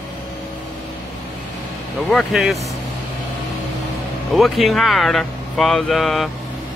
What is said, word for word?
The work is working hard for the